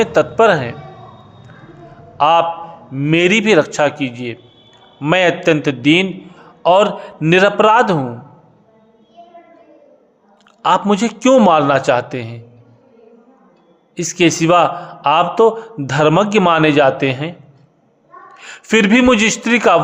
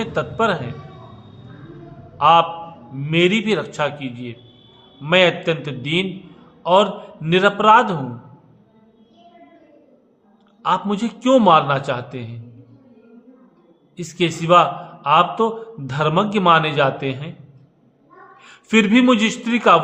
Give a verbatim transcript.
तत्पर हैं, आप मेरी भी रक्षा कीजिए। मैं अत्यंत दीन और निरपराध हूँ। आप मुझे क्यों मारना चाहते हैं? इसके सिवा आप तो धर्मज्ञ माने जाते हैं, फिर भी मुझ स्त्री का